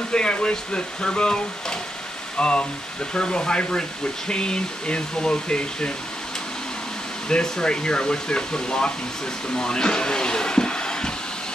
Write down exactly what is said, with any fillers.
One thing I wish the turbo, um, the turbo hybrid would change is the location. This right here, I wish they would put a locking system on it.